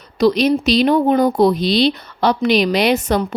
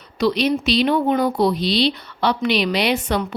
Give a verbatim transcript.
तो इन तीनों गुणों को ही अपने में संपूर्ण